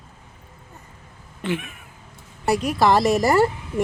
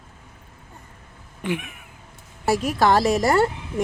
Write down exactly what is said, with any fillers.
காலையில்